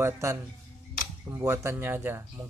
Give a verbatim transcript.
Pembuatan pembuatannya aja mungkin